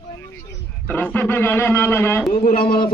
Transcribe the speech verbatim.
रस्ते पे गाड्या ना लगा